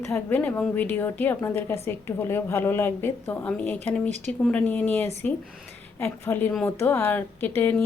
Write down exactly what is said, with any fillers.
থাকবেন এবং ভিডিওটি আপনাদের কাছে একটু হলেও ভালো লাগবে। তো আমি এখানে মিষ্টি কুমড়া নিয়ে নিয়েছি এক ফালির মতো আর কেটে